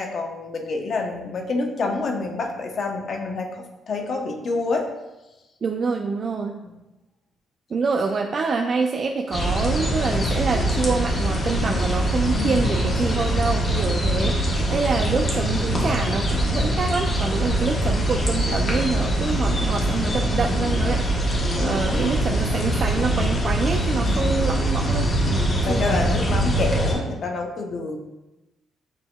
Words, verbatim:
Còn mình nghĩ là mấy cái nước chấm ngoài miền Bắc tại sao mình ăn mình hay có, thấy có vị chua ấy. Đúng rồi, đúng rồi. Đúng rồi, ở ngoài Bắc là hay sẽ phải có, tức là sẽ là chua mặn ngọt cân bằng và nó không thiên về cái gì hơn đâu, kiểu thế. Đây là nước chấm bún chả nó vẫn khác lắm, còn cái nước chấm của cơm tấm ấy nó cứ ngọt ngọt, nó đậm đậm ra nó lại uh, cái nước chấm nó sánh sánh, nó quánh quánh ấy, nó không lỏng lỏng đâu. Thật ra là nước mắm kẹo người ta nấu từ đường.